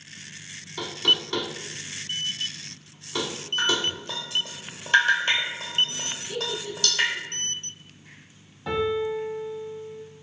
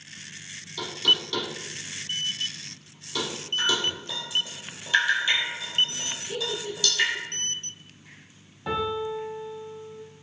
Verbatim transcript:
(no speech)